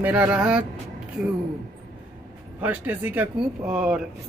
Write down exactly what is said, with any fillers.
मेरा रहा first AC का कूप और